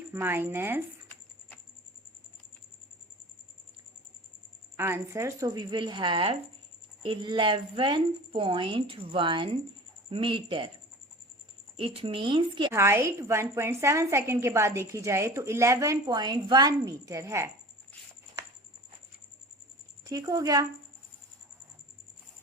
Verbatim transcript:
minus answer. So we will have eleven point one meter. It means कि height one point seven second के बाद देखी जाए तो eleven point one मीटर है. ठीक हो गया.